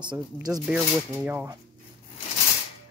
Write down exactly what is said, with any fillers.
So just bear with me, y'all.